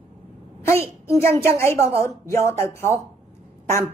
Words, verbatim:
ហើយអញ្ចឹងអញ្ចឹងអីបងប្អូនយកទៅផុសតាម